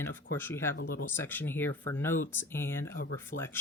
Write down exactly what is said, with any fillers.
And of course you have a little section here for notes and a reflection.